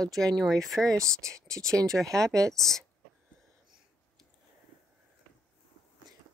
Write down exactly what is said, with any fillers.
January first to change your habits.